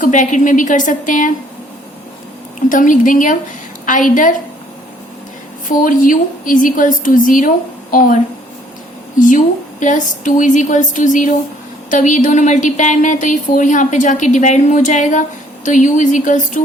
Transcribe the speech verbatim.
Bracket में भी कर सकते हैं, तो हम लिख देंगे अब either four you is equals to zero और u plus two is equals to zero. तब ये दोनों मल्टीप्लाई में है तो ये फोर यहाँ पे जाके डिवाइड में हो जाएगा, तो u इज इक्वल्स टू